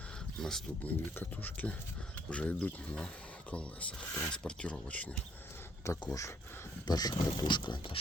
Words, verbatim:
Наступні дві катушки вже йдуть на колесах транспортировочних. Також перша катушка